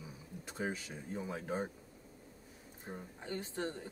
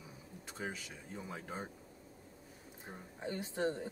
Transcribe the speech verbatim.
Clear shit. You don't like dark? Girl. I used to